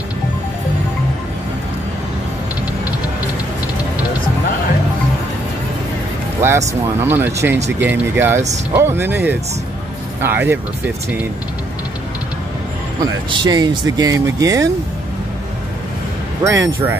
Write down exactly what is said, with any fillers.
That's nice. Last one. I'm gonna change the game, you guys. Oh, and then it hits. Ah, it hit for fifteen. I'm gonna change the game again. Grand Track.